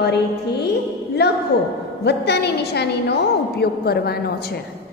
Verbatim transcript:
ફરીથી લખો. વત્તાની નિશાનીનો ઉપયોગ કરવાનો છે.